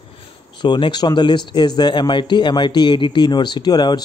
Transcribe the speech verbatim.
So next on the list is the M I T, M I T A D T University, or I would